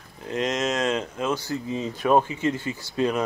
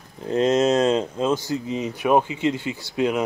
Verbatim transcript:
É, é o seguinte, ó, o que, que ele fica esperando.